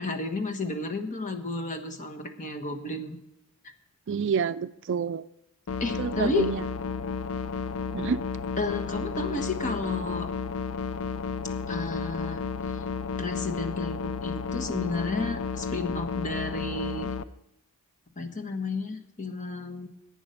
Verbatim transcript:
Hari ini masih dengerin tuh lagu-lagu soundtracknya Goblin. Iya betul. Eh itu tapi lagunya. Hmm? Uh, kamu tahu nggak sih kalau uh, Resident Evil itu sebenarnya spin off dari apa itu namanya film